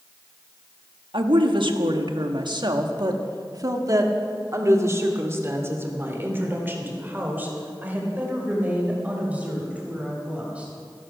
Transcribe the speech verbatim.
I would have escorted her myself, but felt that, under the circumstances of my introduction to the house, I had better remain unobserved where I was.